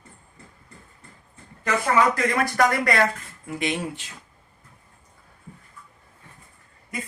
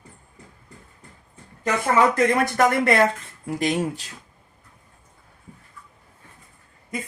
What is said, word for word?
Que é o chamado Teorema de D'Alembert, entende? E